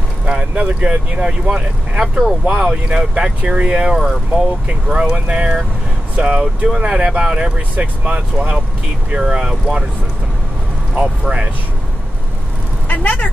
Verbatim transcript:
Uh, another good, you know, you want, after a while, you know, bacteria or mold can grow in there. So doing that about every six months will help keep your uh, water system all fresh. Another